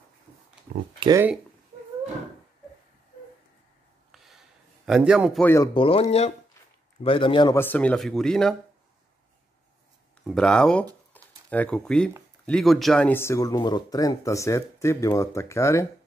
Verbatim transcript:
Ok, andiamo poi al Bologna. Vai Damiano, passami la figurina. Bravo, ecco qui Ligo Giannis col numero trentasette, abbiamo da attaccare.